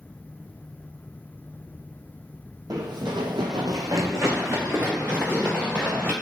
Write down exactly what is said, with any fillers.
(no speech)